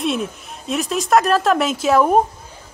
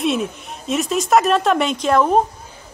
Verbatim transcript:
Vini. E eles têm Instagram também, que é o...